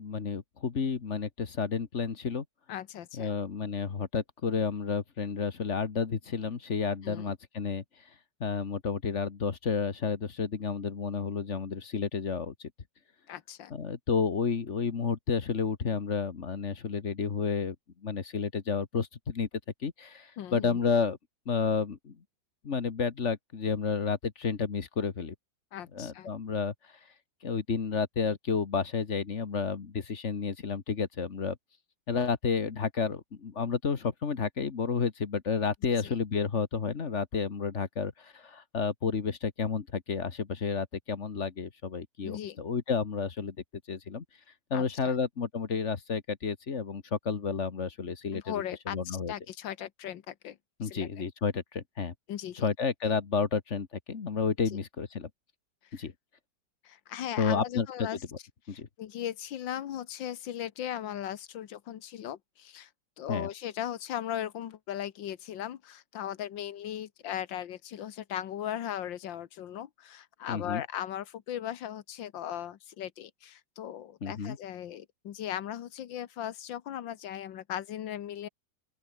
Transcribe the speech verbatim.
মানে খুবই মানে একটা সাডেন প্ল্যান ছিল। আচ্ছা, আচ্ছা। আ মানে হঠাৎ করে আমরা ফ্রেন্ডরা আসলে আড্ডা দিচ্ছিলাম। সেই আড্ডার হুম। মাঝখানে আ মোটামুটি রাত দশটা সাড়ে দশটা টার দিকে আমাদের মনে হলো যে আমাদের সিলেটে যাওয়া উচিত। আচ্ছা। আ তো ওই, ওই মুহূর্তে আসলে উঠে আমরা মানে আসলে রেডি হয়ে মানে সিলেটে যাওয়ার প্রস্তুতি নিতে থাকি। হুম, বাট হুম। আমরা আ মানে ব্যাড লাক যে আমরা রাতের ট্রেনটা মিস করে ফেলি। আ আচ্ছা। তো আমরা ঐদিন রাতে আর কেউ বাসায় যাইনি। আমরা ডিসিশন নিয়েছিলাম ঠিক আছে আমরা রাতে ঢাকার আমরা তো সবসময় ঢাকায় বড় হয়েছি। বাট রাতে জি, জি। আসলে বের হওয়া তো হয় না। রাতে আমরা ঢাকার আ পরিবেশটা কেমন থাকে, আশেপাশে রাতে কেমন লাগে, সবাই কি জি। অবস্থা ওইটা আমরা আসলে দেখতে চেয়েছিলাম। আমরা আচ্ছা। সারারাত মোটামুটি রাস্তায় কাটিয়েছি এবং সকালবেলা আমরা আসলে সিলেটের ভোরে উদ্দেশ্যে রওনা পাঁচটা হয়ে যাই। কি ছয়টা টার ট্রেন থাকে জি, সিলেটে। জি ছয় টার ট্রেন। হ্যাঁ, জি, জি। ছয় টা একটা রাত বারো টার ট্রেন থাকে। আমরা ওইটাই জি। মিস করেছিলাম। জি। হ্যাঁ, তো আমরা যখন আপনারটা যদি লাস্ট বলেন। জি। গিয়েছিলাম হচ্ছে সিলেটে আমার লাস্ট ট্যুর যখন ছিল। তো হ্যাঁ, সেটা হচ্ছে আমরা এরকম ভোরবেলায় গিয়েছিলাম। তো আমাদের মেইনলি অ্যা টার্গেট ছিল হচ্ছে টাঙ্গুয়ার হাওরে যাওয়ার জন্য। হুম, আবার হুম, আমার ফুপির বাসা হচ্ছে গ সিলেটেই। তো হুম, দেখা হুম, যায় যে আমরা হচ্ছে গিয়ে ফার্স্ট যখন আমরা যাই আমরা কাজিনরা মিলে